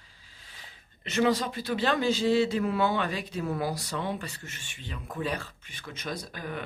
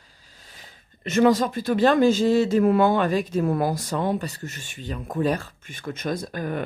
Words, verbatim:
Je m'en sors plutôt bien, mais j'ai des moments avec, des moments sans, parce que je suis en colère plus qu'autre chose. Euh,